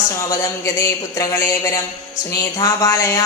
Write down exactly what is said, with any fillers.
സമപദം ഗതേ പുത്രകളേവരം സുനീതാപാലയ